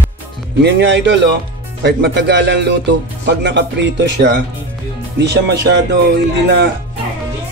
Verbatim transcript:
Yun yung idol, oh. Kahit matagalan luto, pag nakaprito siya, hindi siya masyado, hindi na